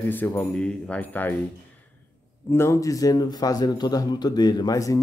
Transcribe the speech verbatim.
seu Valmir vai estar aí, não dizendo, fazendo toda a luta dele, mas